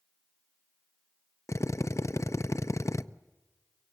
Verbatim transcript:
(no speech)